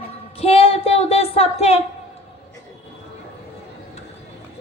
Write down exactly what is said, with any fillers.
খেলতে ওদের সাথে।